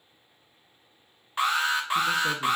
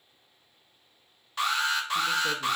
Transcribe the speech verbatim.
Itu saya